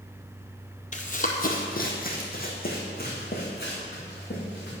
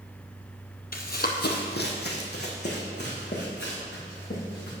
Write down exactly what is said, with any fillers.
(no speech)